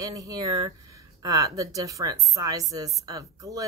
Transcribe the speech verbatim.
in here uh, the different sizes of glitter.